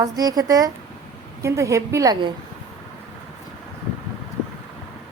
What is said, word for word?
Sauce দিয়ে খেতে কিন্তু হেভি লাগে।